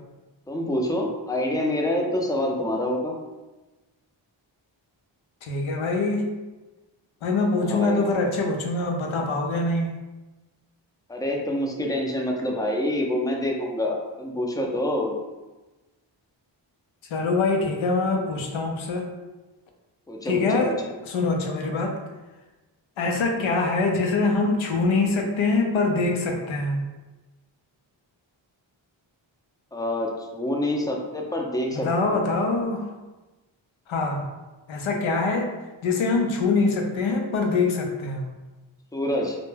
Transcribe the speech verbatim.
तुम पूछो। आइडिया मेरा है तो सवाल तुम्हारा होगा। ठीक है भाई। भाई मैं पूछूंगा तो फिर अच्छे पूछूंगा, अब बता पाओगे नहीं। अरे तुम उसकी टेंशन मत लो भाई, वो मैं देखूंगा, तुम पूछो तो। चलो भाई ठीक है, मैं पूछता हूँ आपसे। पूछो ठीक है, पूछो पूछो। सुनो अच्छा मेरी बात। ऐसा क्या है जिसे हम छू नहीं सकते हैं पर देख सकते हैं? आ, छू नहीं सकते पर देख सकते बताओ हैं। बताओ। हाँ, ऐसा क्या है जिसे हम छू नहीं सकते हैं पर देख सकते हैं? सूरज।